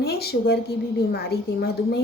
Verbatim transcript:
है शुगर की भी बीमारी थी, मधुमेह